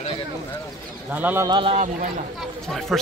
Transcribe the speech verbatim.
ला ला ला ला mobile ला।